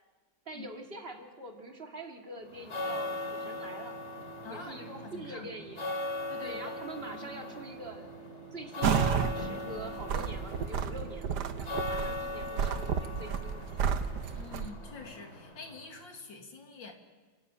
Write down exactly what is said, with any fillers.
但有一些还不错，比如说还有一个电影叫《死神来了》，也是一部系列电影。对对，然后他们马上要出一个最新的，时隔好多年了，可能五六年了，然后马上今年会上映最新的。嗯，确实。哎，你一说血腥一点，